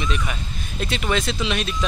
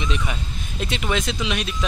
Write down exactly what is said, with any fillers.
देखा है। एग्जैक्ट वैसे तो नहीं दिखता